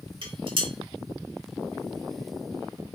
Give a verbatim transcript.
(no speech)